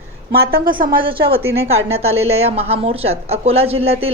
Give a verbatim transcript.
मातंग समाजाच्या वतीने काढण्यात आलेल्या या महामोर्चात अकोला जिल्ह्यातील